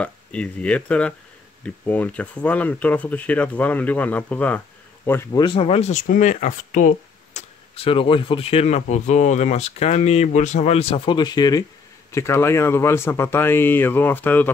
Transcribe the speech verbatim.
ιδιαίτερα. Λοιπόν, και αφού βάλαμε τώρα αυτό το χέρι, θα το βάλαμε λίγο ανάποδα. Όχι, μπορείς να βάλεις, ας πούμε, αυτό. Ξέρω εγώ, όχι, αυτό το χέρι από εδώ δεν μας κάνει. Μπορείς να βάλεις αυτό το χέρι και καλά για να το βάλεις να πατάει εδώ αυτά εδώ τα